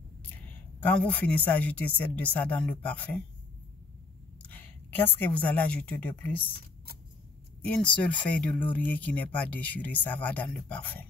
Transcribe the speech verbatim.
Quand vous finissez à ajouter celle de ça dans le parfum, qu'est-ce que vous allez ajouter de plus? Une seule feuille de laurier qui n'est pas déchirée, ça va dans le parfum.